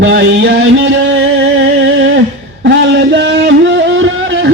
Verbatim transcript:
গাইয়া রে